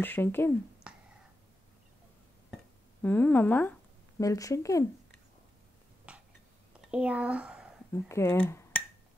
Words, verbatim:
Shrinking. Hmm, Mama? Milk shrinking? Yeah. Okay.